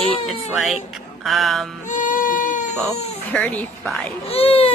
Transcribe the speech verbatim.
It's like um, twelve thirty-five.